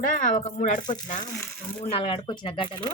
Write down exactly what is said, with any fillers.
కూడా ఒక మూడు అడుకొచ్చిన మూడు నాలుగు అడుకొచ్చిన గడ్డలు